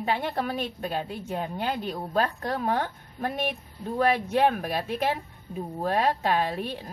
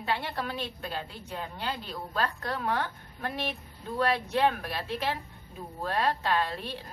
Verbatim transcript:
Mintanya ke menit, berarti jamnya diubah ke menit. Dua jam berarti kan dua kali